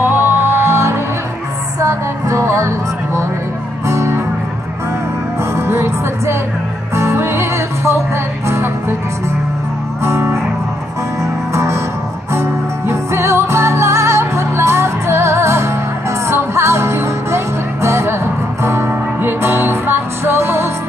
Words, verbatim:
Morning sun and all is morning greets the day with hope and comfort too. You fill my life with laughter, somehow you make it better. You ease my troubles.